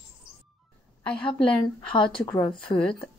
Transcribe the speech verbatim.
I have learned how to grow food